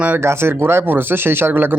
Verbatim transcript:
আপনার গাছের গোড়ায় পড়েছে সেই সারগুলো